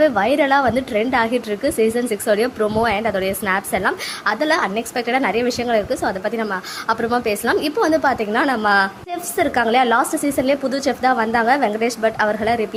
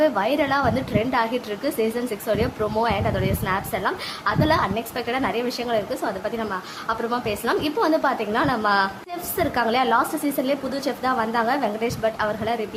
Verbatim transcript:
வைரலாக வந்து ட்ரெண்ட் ஆகிட்டு இருக்கு சீசன் சிக்ஸோடைய ப்ரோமோ அண்ட் அதோடைய ஸ்னாப்ஸ் எல்லாம். அதில் அன்எக்ஸ்பெக்டடாக நிறைய விஷயங்கள் இருக்குது. ஸோ அதை பற்றி நம்ம அப்புறமா பேசலாம். இப்போ வந்து பார்த்தீங்கன்னா நம்ம செஃப்ஸ் இருக்காங்க இல்லையா, லாஸ்ட் சீசன்லேயே புது செஃப் தான் வந்தாங்க, வெங்கடேஷ் பட் அவர்களை ரிப்ளை